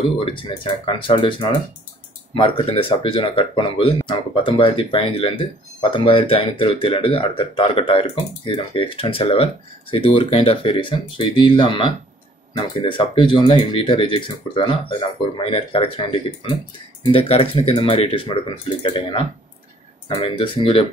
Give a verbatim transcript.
ஒரு சின்ன சின்ன கன்சால்டேஷனால மார்க்கெட் இந்த சப்ளை ஜோனை கட் பண்ணும்போது நமக்கு பத்தொன்பதாயிரத்தி பதினஞ்சுலேருந்து பத்தொன்பதாயிரத்தி ஐநூற்றி அறுபத்தி ஏழு அடுத்த டார்கெட்டாக இருக்கும். இது நமக்கு எக்ஸ்டென்ஷன் லெவல். ஸோ இது ஒரு கைண்ட் ஆஃப் ரீசன். ஸோ இது இல்லாமல் நமக்கு இந்த சப்ளை ஜோனில் இமீடியட்டாக ரிஜெக்ஷன் கொடுத்தோன்னா அது நமக்கு ஒரு மைனர் கரெக்ஷன் இண்டிகேட் பண்ணும். இந்த கரெக்ஷனுக்கு இந்த மாதிரி ரிட்ரேஸ்மெண்ட் எடுக்கணும்னு சொல்லி கேட்டிங்கன்னா நம்ம இந்த சிங்கிள்